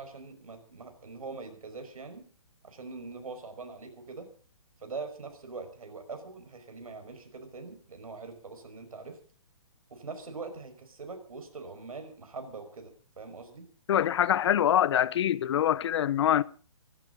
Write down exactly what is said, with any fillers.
عشان ما ما- ان هو ما يتجازاش يعني، عشان ان هو صعبان عليك وكده. فده في نفس الوقت هيوقفه، هيخليه ما يعملش كده تاني، لان هو عارف خلاص ان انت عرفت. وفي نفس الوقت هيكسبك وسط العمال محبة وكده، فاهم قصدي؟ ايوه دي حاجه حلوه، اه ده اكيد اللي هو كده ان هو